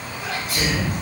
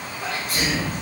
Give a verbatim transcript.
(no speech)